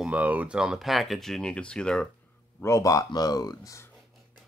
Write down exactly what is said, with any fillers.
modes, and on the packaging you can see their robot modes.